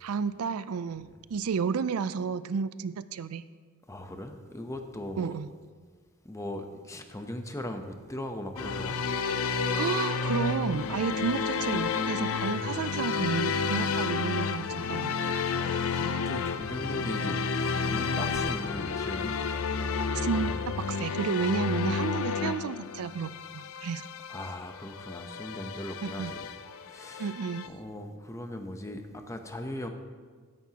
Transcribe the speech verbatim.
다음 달, 어, 이제 여름이라서 등록 진짜 치열해. 아 그래? 이것도 응, 응. 뭐 경쟁 치열하면 못 들어가고 막 그러더라. 그럼 아예 등록 자체를 못해서 바로 타선 추천서는 대학가로 이루어져 있잖아. 아무튼 경쟁력이 이 빡세네 시험이. 진짜 빡세. 그리고 왜냐면 한국의 투영성 자체가 별로 없구나. 그래서. 아 그렇구나. 수영장이 별로 없긴 응, 하지. 응, 응. 어 그러면 뭐지 아까 자유형